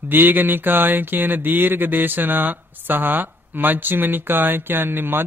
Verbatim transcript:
දීඝ නිකාය කියන දීර්ඝ දේශනා සහ මජ්ක්‍ධිම නිකාය කියන්නේ